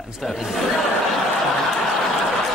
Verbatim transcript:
instead.